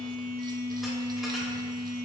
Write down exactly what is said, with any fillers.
(no speech)